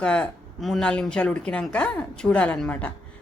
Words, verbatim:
ఒక మూడు నాలుగు నిమిషాలు ఉడికినాక చూడాలన్నమాట.